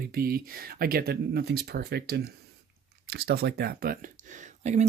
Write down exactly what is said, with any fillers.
be. I get that nothing's perfect and stuff like that, but like I mean